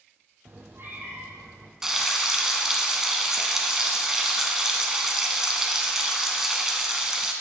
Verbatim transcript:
(no speech)